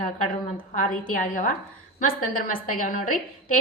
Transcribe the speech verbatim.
ಕಡ್ರು ಅಂತ ಆ ರೀತಿ ಆಗ್ಯಾವ. ಮಸ್ತ್ ಅಂದ್ರೆ ಮಸ್ತ್ ಆಗ್ಯಾವ ನೋಡ್ರಿ.